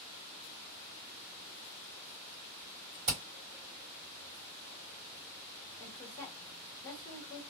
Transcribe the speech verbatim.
And cosec. Let's include